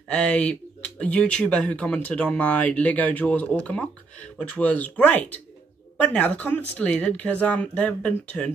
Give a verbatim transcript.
a YouTuber who commented on my Lego Jaws Orca mock, which was great. But now the comments deleted because um they've been turned